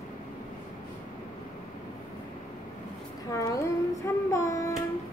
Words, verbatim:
다음 삼 번